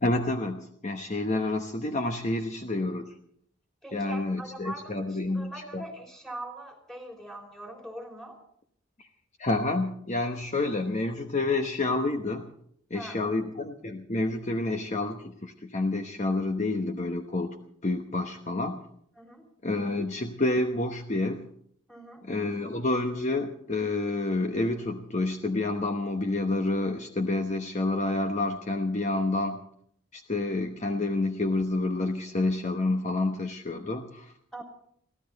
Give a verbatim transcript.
Evet evet. Yani şehirler arası değil ama şehir içi de yorucu. Peki yani Yani işte arabayla eşyaları indir taşındığına çıkar. göre eşyalı değil diye anlıyorum. Doğru mu? Hı hı. Yani şöyle mevcut evi eşyalıydı. Ha, Eşyalıydı derken mevcut evini eşyalı tutmuştu. Kendi eşyaları değildi böyle koltuk, büyük baş falan. hı hı, Ee, çıktığı ev boş bir ev. hı hı, Ee, o da önce e, evi tuttu. İşte bir yandan mobilyaları, işte beyaz eşyaları ayarlarken bir yandan işte kendi evindeki ıvır zıvırları, kişisel eşyalarını falan taşıyordu.